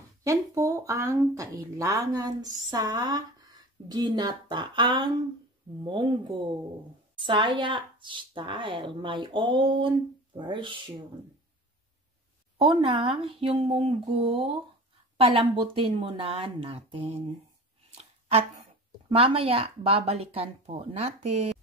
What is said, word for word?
Yan po ang kailangan sa ginataang munggo. Bisaya style, my own version. Una, yung munggo, palambutin muna natin. At mamaya, babalikan po natin.